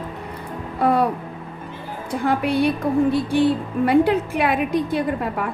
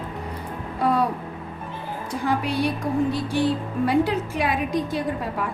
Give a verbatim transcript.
जहाँ पे ये कहूँगी कि मेंटल क्लैरिटी की अगर मैं बात